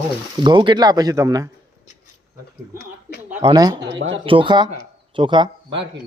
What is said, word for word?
ઘઉં કેટલા આપે છે તમને? અને ચોખા ચોખા બાર કિલો